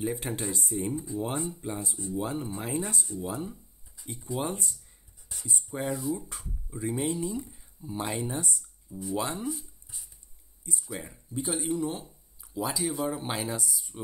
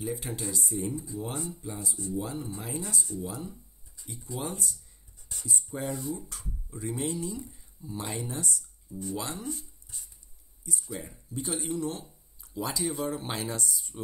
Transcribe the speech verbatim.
left hand is same, one plus one minus one equals square root remaining minus one square, because you know whatever minus